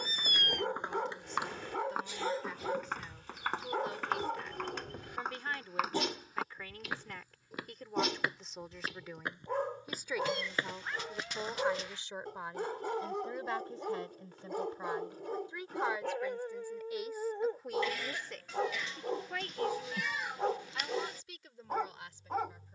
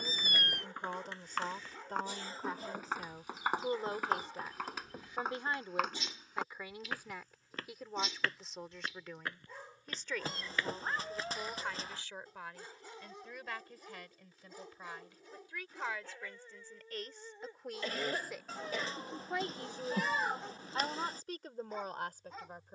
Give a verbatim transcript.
ball on the soft, thawing crusting snow to a low haystack, from behind which, by craning his neck, he could watch what the soldiers were doing. He straightened himself to the full height of his short body and threw back his head in simple pride. With three cards, for instance, an ace, a queen, and a six, he could quite easily... I will not speak of the moral aspect of our